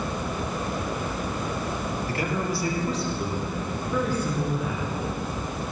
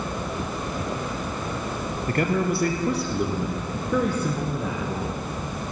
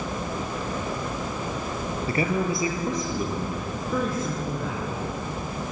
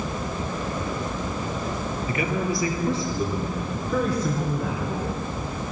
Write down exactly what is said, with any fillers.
The governor was a puss woman, very simple and affable.